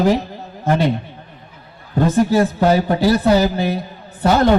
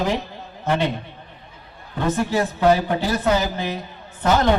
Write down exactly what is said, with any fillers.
અને ઋષિકેશભાઈ પટેલ સાહેબને સાલ